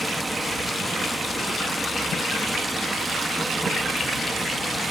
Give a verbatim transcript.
(no speech)